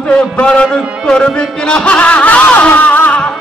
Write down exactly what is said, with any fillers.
বারণ করবে কিনা।